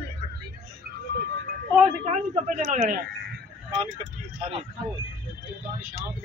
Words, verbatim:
ਉਹ ਸਿਕਾਨੀ ਕੱਪੇ ਦੇ ਨਾਲ ਜਣਿਆ ਕਾਨ ਕੱਪੀ ਸਾਰੇ